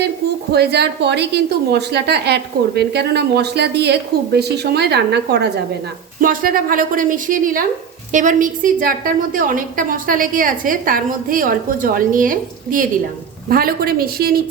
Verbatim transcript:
Cook হয়ে যাওয়ার পরে কিন্তু মশলাটা অ্যাড করবেন, কেননা মশলা দিয়ে খুব বেশি সময় রান্না করা যাবে না। মশলাটা ভালো করে মিশিয়ে নিলাম। এবার মিক্সির জারটার মধ্যে অনেকটা মশলা লেগে আছে, তার মধ্যেই অল্প জল নিয়ে দিয়ে দিলাম, ভালো করে মিশিয়ে নিচ্ছি।